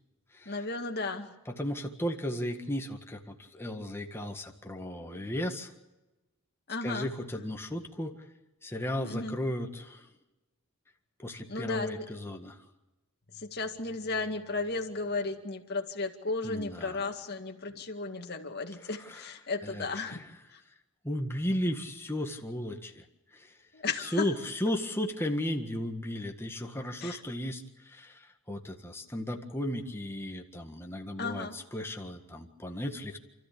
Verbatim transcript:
Наверно, да. Потому что только заикнись, вот как вот Эл заикался про вес, скажи Ага. хоть одну шутку, сериал Мгм. закроют после Ну да, первого се эпизода. сейчас нельзя ни про вес говорить, ни про цвет кожи, ни про Да. расу, ни про чего нельзя говорить. Это да. Эх, убили всё, сволочи. Всю всю суть комедии убили. Это еще хорошо, что есть вот это стендап-комики и там иногда бывают Ага. спешалы там по Netflix.